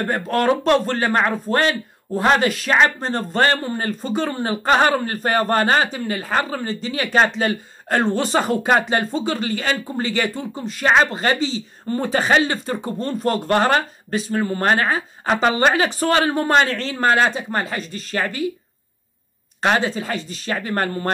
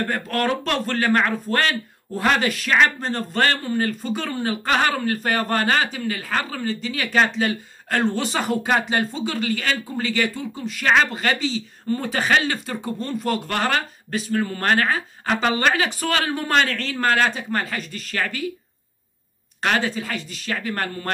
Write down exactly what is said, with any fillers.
بأوروبا ولا ما أعرف وين، وهذا الشعب من الضيم ومن الفقر ومن القهر ومن الفيضانات من الحر من الدنيا كاتله الوسخ وكاتله الفقر، لأنكم لقيتوا لكم شعب غبي متخلف تركبون فوق ظهره باسم الممانعة. أطلع لك صور الممانعين مالاتك مال الحشد الشعبي، قادة الحشد الشعبي مال الممانعة.